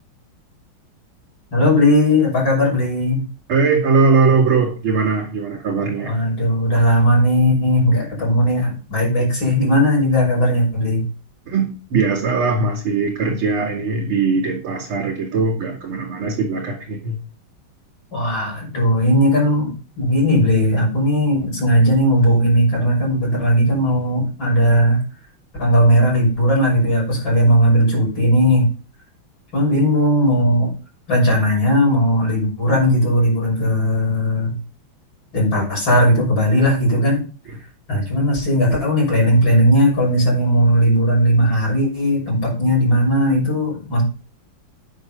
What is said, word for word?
Halo Bli, apa kabar Bli? Eh, halo, halo, halo bro. Gimana, gimana kabarnya? Waduh, udah lama nih nggak ketemu nih. Baik-baik sih. Gimana juga kabarnya Bli? Hmm, biasalah, masih kerja ini di Denpasar gitu. Gak kemana-mana sih belakang ini. Waduh, ini kan gini Bli. Aku nih sengaja nih ngubungin nih karena kan bentar lagi kan mau ada tanggal merah liburan lah gitu ya. Aku sekalian mau ngambil cuti nih. Cuman bingung mau rencananya mau liburan gitu, liburan ke Denpasar gitu ke Bali lah gitu kan. Nah, cuman masih nggak tahu nih planning-planningnya kalau misalnya mau liburan lima hari, tempatnya di mana itu